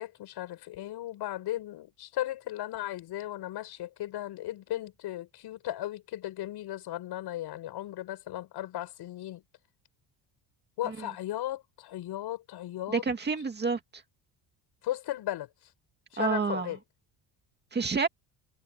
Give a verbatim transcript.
مش عارف إيه، وبعدين اشتريت اللي أنا عايزاه وأنا ماشية كده، لقيت بنت كيوتة أوي كده جميلة صغننة، يعني عمر مثلا أربع سنين، واقفة امم عياط عياط ده كان عياط فين بالظبط؟ في وسط البلد، في شارع اه، فؤاد. في الشارع.